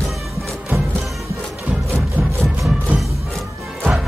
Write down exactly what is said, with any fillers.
(no speech)